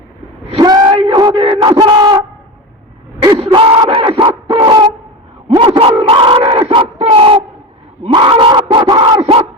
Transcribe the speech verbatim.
সেই ইহুদি নাসারা ইসলামের শত্রু, মুসলমানের শত্রু, মানবতার শত্রু।